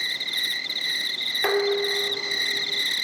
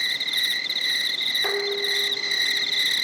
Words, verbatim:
(no speech)